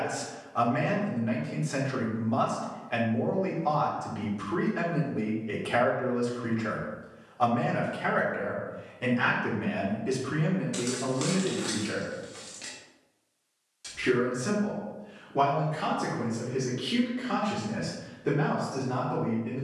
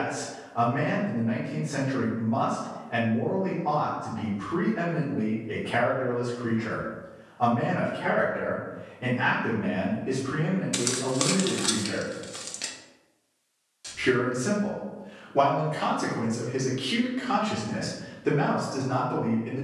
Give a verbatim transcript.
A man in the nineteenth century must and morally ought to be preeminently a characterless creature. A man of character, an active man, is preeminently a limited creature. Pure and simple. While in consequence of his acute consciousness, the mouse does not believe in the